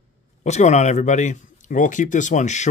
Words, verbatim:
What's going on, everybody? We'll keep this one short.